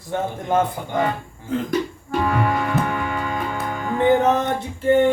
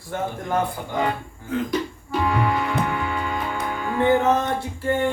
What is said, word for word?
ज़ात ला फ़क़ा मेराज के